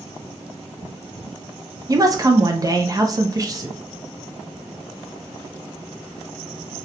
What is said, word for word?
You must come one day and have some fish soup.